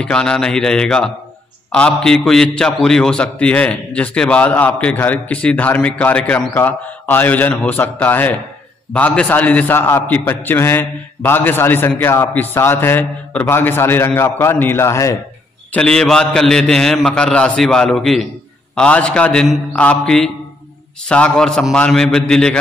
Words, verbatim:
ठिकाना नहीं रहेगा। आपकी कोई इच्छा पूरी हो सकती है, जिसके बाद आपके घर किसी धार्मिक कार्यक्रम का आयोजन हो सकता है। भाग्यशाली दिशा आपकी पश्चिम है, भाग्यशाली संख्या आपकी सात है और भाग्यशाली रंग आपका नीला है। चलिए बात कर लेते हैं मकर राशि वालों की। आज का दिन आपकी साख और सम्मान में वृद्धि लेकर